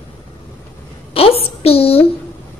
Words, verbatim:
S P